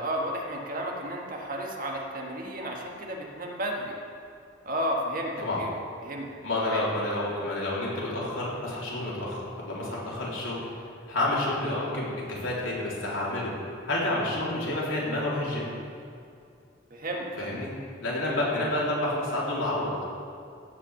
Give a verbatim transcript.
آه، واضح من كلامك إن أنت حريص على التمرين عشان كده بتنام بدري. آه، فهمتك كده، طبعًا. فهمتك. ما أنا لو ما أنا لو ما أنا لو نمت متأخر هاصحى الشغل متأخر، طب لمّا أصحى متأخر الشغل هاعمل شغلي آه، ممكن الكفاءة تقل بس هاعمله، هارجع من الشغل مش هيبقى فيّا دماغ أروح الgym. فهمت. فاهمني؟ لا ننام بقى ننام بقى الأربع، خمس ساعات دول نعوّض.